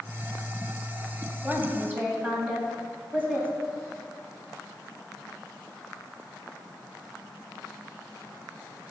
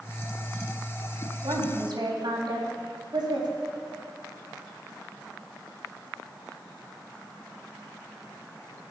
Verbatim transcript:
One he was very fond of was this.